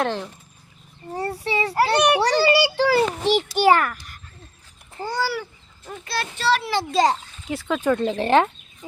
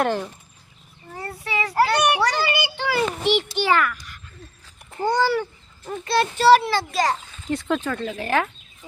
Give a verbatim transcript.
रहे हो? खून उनका चोट लग गया। किसको चोट लगा यार?